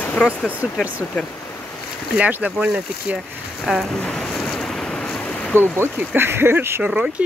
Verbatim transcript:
Просто супер-супер. Пляж довольно-таки э, глубокий, как широкий.